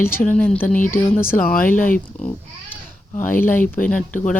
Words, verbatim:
చూడండి ఎంత నీట్గా ఉందో, అసలు ఆయిల్ అయిపో ఆయిల్ అయిపోయినట్టు కూడా